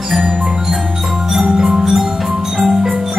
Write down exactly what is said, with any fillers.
(no speech)